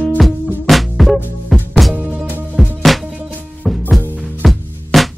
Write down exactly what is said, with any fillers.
(no speech)